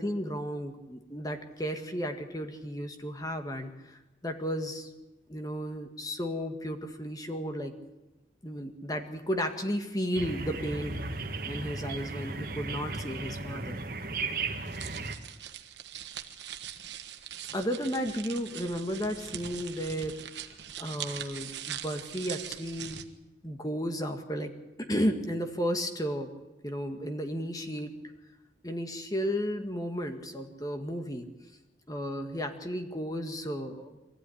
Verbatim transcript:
nothing wrong. That carefree attitude he used to have, and that was, you know, so beautifully showed, like, that we could actually feel the pain in his eyes when he could not see his father. Other than that, do you remember that scene where uh, Burfi actually goes after, like, in the first, uh, you know, in the initiate initial moments of the movie, uh, he actually goes. Uh,